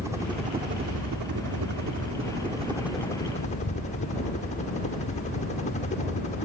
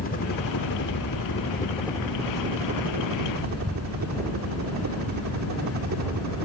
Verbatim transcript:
(no speech)